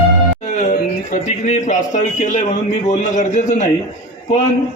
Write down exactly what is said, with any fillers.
प्रतीकने प्रास्ताविक केलंय म्हणून मी बोलणं गरजेचं नाही, पण